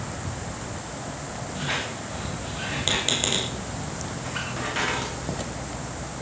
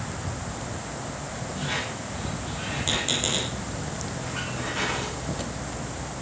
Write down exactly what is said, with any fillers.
(no speech)